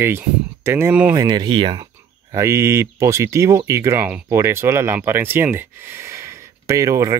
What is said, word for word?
Okay, tenemos energía, hay positivo y ground, por eso la lámpara enciende. Pero